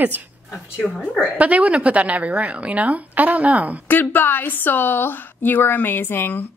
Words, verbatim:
It's of two hundred. But they wouldn't have put that in every room, you know? I don't know. Goodbye, soul. You were amazing.